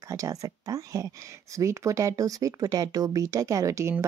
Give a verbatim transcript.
रखा जा सकता है। Sweet potato sweet potato beta carotene